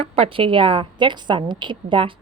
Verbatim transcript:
ปรัชญาแจ็คสันคิดดัช